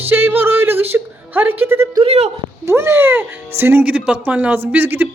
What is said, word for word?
şey var öyle, ışık hareket edip duruyor. Bu ne? Senin gidip bakman lazım. Biz gidip